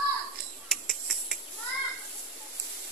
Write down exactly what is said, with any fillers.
(no speech)